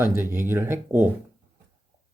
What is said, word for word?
이제 얘기를 했고,